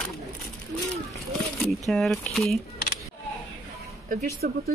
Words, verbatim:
literki. Wiesz co, bo to